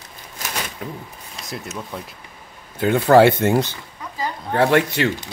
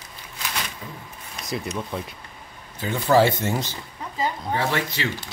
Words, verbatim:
Ooh, let's see what they look like. They're the fry things. Okay. Grab like two.